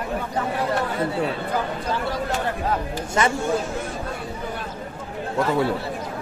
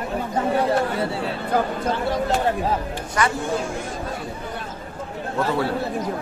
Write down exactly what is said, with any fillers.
কত বললেন?